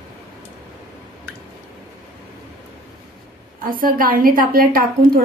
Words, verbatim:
असं गाळणीत आपल्याला टाकून थोडं